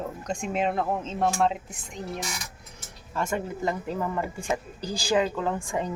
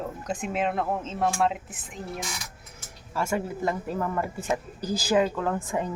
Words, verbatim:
Kasi meron akong imamarites sa inyo. Ah, saglit lang ito imamarites at i-share ko lang sa inyo.